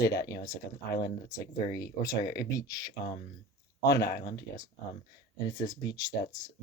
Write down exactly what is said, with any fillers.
say that, you know, it's like an island that's like very, or sorry, a beach um, on an island, yes. Um, and it's this beach that's